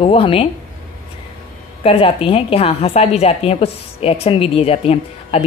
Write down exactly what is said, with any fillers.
तो वो हमें कर जाती हैं कि हाँ हंसा भी जाती हैं, कुछ एक्शन भी दिए जाते हैं। अभी